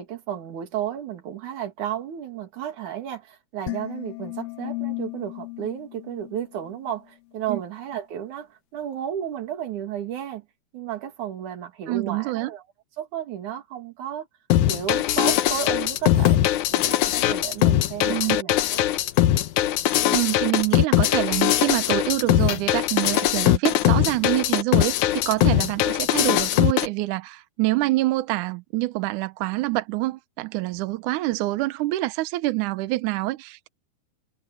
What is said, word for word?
Cái phần buổi tối mình cũng khá là trống, nhưng mà có thể nha, là do cái việc mình sắp xếp nó chưa có được hợp lý, nó chưa có được lý tưởng, đúng hông? Cho nên là Ừm. mình thấy là, kiểu, nó nó ngốn của mình rất là nhiều thời gian, nhưng mà cái phần về mặt hiệu Ừm, đúng quả rồi á. và năng suất á thì nó không có, kiểu, tốt tối ưu nhất có thể. Đó, thì để mình xem lại nè. Ừm, thì mình nghĩ là có thể là khi mà tối ưu được rồi với bạn lại, kiểu là, viết rõ ràng ra như thế rồi ấy, thì có thể là bạn cũng sẽ thay đổi được thôi. Tại vì là nếu mà như mô tả như của bạn là quá là bận, đúng không? Bạn, kiểu là, rối quá là rối luôn, không biết là sắp xếp việc nào với việc nào ấy.